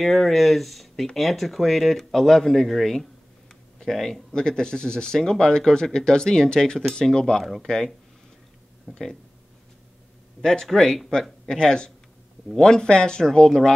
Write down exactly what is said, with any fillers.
Here is the antiquated eleven degree. Okay, look at this. This is a single bar that goes. It does the intakes with a single bar. Okay, okay, that's great, but it has one fastener holding the rod